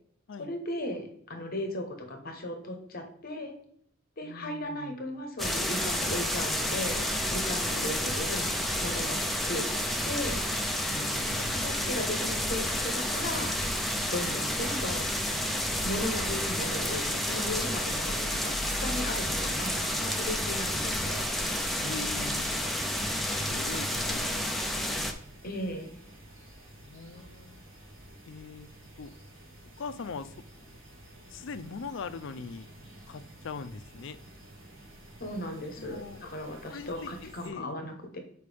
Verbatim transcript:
はい。それで、あの、冷蔵庫とか場所を取っちゃって、で、うん入らない分はそういう風に置いちゃうので、みんなの冷蔵庫が物が増えちゃって、あの、私が出かけていく時から、どんどんどんどん物が増えるので、そういうのが今、下にあるので、なんか把握できてないんですよ。うん。そうなんですね。ええ。はあ。えーっと、お母様はそすでに物があるのに買っちゃうんですね。そうなんです。だからそれ私と価値観が合わについてなくて。